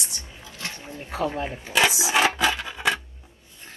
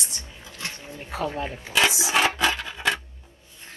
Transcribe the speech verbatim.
Let me cover the pot.